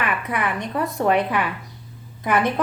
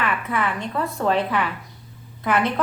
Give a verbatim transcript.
ค่ะนี่ก็สวยค่ะค่ะนี่ก็